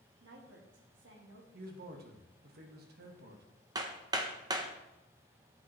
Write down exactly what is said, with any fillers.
Neipert sang no. He was born to the famous tenor.